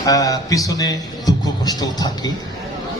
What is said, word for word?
পিছনে দুঃখ কষ্টও থাকে।